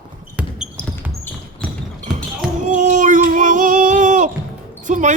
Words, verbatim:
오 이거 뭐야? 손 많이